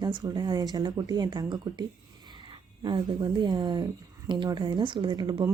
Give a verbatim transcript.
தான் சொல்கிறேன். அது என் செல்லக்குட்டி, என் தங்கக்குட்டி. அதுக்கு வந்து என்னோடய என்ன சொல்கிறது என்னோடய பொம்மை